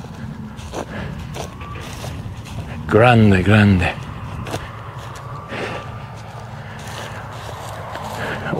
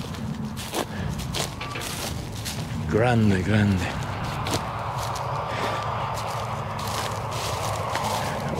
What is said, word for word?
Grande, grande.